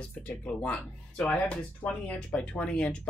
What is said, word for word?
this particular one. So I have this twenty inch by twenty inch